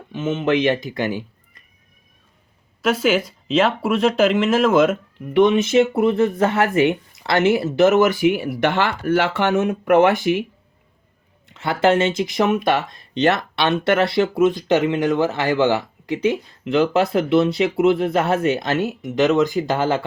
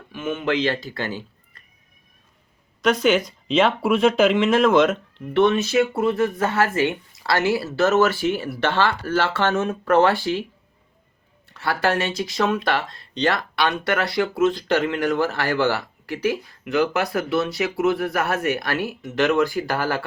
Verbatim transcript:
मुंबई या ठिकाणी. तसेच या क्रूझ टर्मिनलवर दोनशे क्रूझ जहाजे आणि दरवर्षी दहा लाखांहून प्रवासी हाताळण्याची क्षमता या आंतरराष्ट्रीय क्रूझ टर्मिनलवर आहे. बघा किती, जवळपास दोनशे क्रूझ जहाजे आणि दरवर्षी दहा लाख